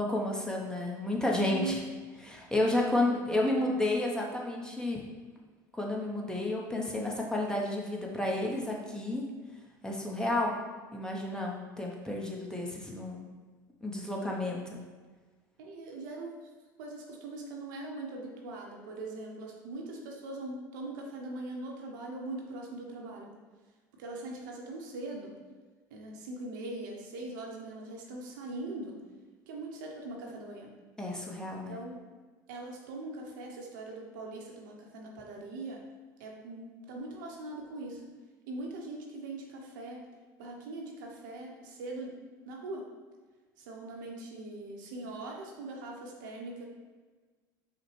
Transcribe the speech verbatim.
Locomoção, né? Muita gente. Eu já quando eu me mudei exatamente quando eu me mudei, eu pensei nessa qualidade de vida para eles aqui é surreal. Imagina um tempo perdido desses num um deslocamento. E já eram coisas, costumes que eu não era muito habituada. Por exemplo, muitas pessoas tomam café da manhã no trabalho ou muito próximo do trabalho, porque elas saem de casa tão cedo, é, cinco e meia, seis horas da manhã, elas já estão saindo, que é muito cedo para tomar café da manhã. É surreal, né? Então, elas tomam café, essa história do paulista tomar café na padaria, está é, muito relacionado com isso. E muita gente que vende café, barraquinha de café, cedo na rua. São normalmente senhoras com garrafas térmicas